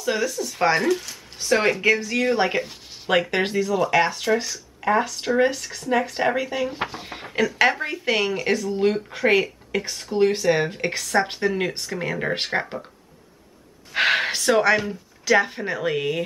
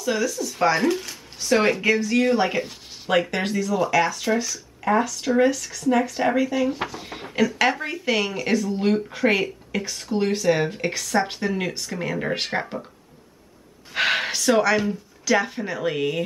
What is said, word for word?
So this is fun. So it gives you like it like there's these little asterisks asterisks next to everything, and everything is Loot Crate exclusive except the Newt Scamander scrapbook. So I'm definitely